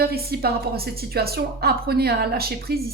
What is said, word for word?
Ici, par rapport à cette situation, apprenez à lâcher prise.